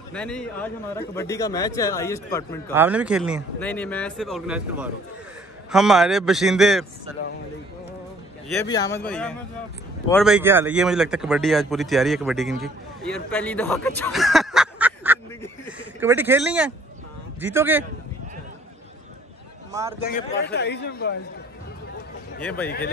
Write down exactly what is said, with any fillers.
नहीं नहीं, आज हमारा कबड्डी का मैच है आई एस डिपार्टमेंट का। आपने भी खेलनी है? नहीं नहीं, मैं सिर्फ ऑर्गेनाइज करवा रहा हूँ। हमारे बशिंदे, ये भी अहमद भाई है। और भाई क्या हाल है? ये मुझे लगता है कबड्डी आज पूरी तैयारी है कबड्डी की इनकी। यार पहली दफा कबड्डी खेल लेंगे, जीतोगे? मार देंगे। ये भाई खेले